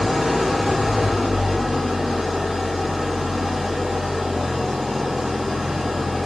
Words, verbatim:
(no speech)